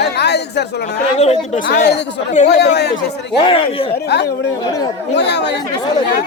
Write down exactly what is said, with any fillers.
நான் எதுக்கு சார் சொல்லணும்? நான் எதுக்கு சொல்றேன்? போயா வாயா பேசுறீங்க? போயா வாயா பேசுறீங்க?